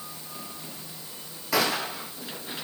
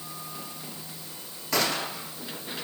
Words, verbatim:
(no speech)